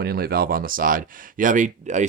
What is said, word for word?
inlet valve on the side. You have a, a